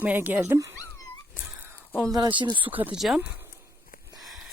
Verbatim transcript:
yapmaya geldim. Onlara şimdi su katacağım.